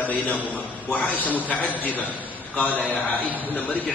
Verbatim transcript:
بينهما. وعائشة متعجبة، قال يا عائشة لما رجع